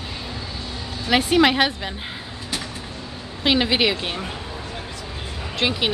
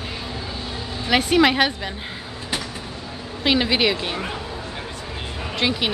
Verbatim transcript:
And I see my husband playing a video game, drinking